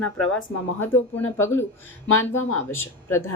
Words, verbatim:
પ્રવાસમાં મહત્વપૂર્ણ પગલું માનવામાં આવે છે. પ્રધાન